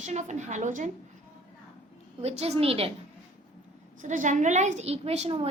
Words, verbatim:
of an halogen which is needed. So the generalized equation over